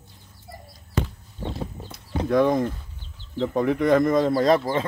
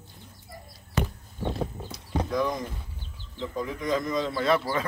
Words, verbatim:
Ya don, del Pablito ya se me iba a desmayar por ahí.